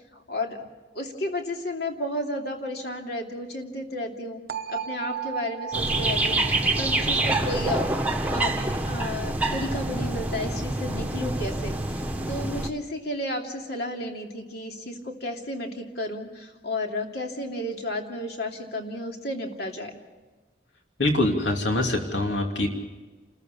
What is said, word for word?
और उसकी वजह से मैं बहुत ज़्यादा परेशान रहती हूँ, चिंतित रहती हूँ, अपने आप के बारे में सोचती रहती हूँ, पर मुझे इसका कोई अ अ, तरीका भी नहीं मिलता है, इस चीज़ से निकलूँ कैसे? तो मुझे इसी के लिए आपसे सलाह लेनी थी कि इस चीज़ को कैसे मैं ठीक करूँ और कैसे मेरे जो आत्मविश्वास की कमी है, उससे निपटा जाए? बिल्कुल अ, समझ सकता हूँ आपकी